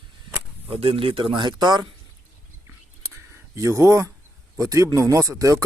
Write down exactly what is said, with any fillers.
один літр на гектар, його потрібно вносити окремо.